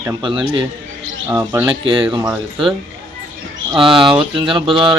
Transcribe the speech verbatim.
ಟೆಂಪಲ್ನಲ್ಲಿ ಬಣ್ಣಕ್ಕೆ ಇದು ಮಾಡಾಗಿತ್ತು. ಅವತ್ತಿನ ದಿನ ಬುಧವಾರ